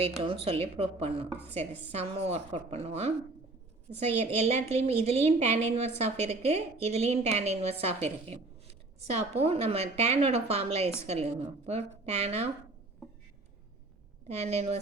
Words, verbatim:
ரைட்டுன்னு சொல்லி ப்ரூவ் பண்ணும். சரி, சம்மு ஒர்க் அவுட் பண்ணுவோம். ஸோ எல்லாத்துலேயுமே இதுலேயும் டேன் இன்வர்ஸ் ஆஃப் இருக்குது, இதுலேயும் டேன் இன்வர்ஸ் ஆஃப் இருக்குது. ஸோ அப்போது நம்ம டேனோட ஃபார்முலா யூஸ் பண்ணிடணும். இப்போ டேன் ஆஃப் டேன் இன்வர்ஸ்